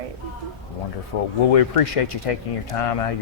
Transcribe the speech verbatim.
Wonderful. Well, we appreciate you taking your time out of your